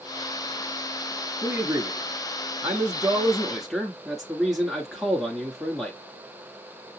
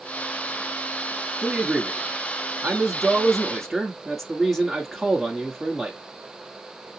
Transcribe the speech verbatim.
Fully agree with you. I'm as dull as an oyster. That's the reason I've called on you for enlightenment.